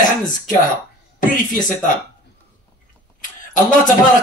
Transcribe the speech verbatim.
Hamzka, purifier cette âme. Allah Tabarak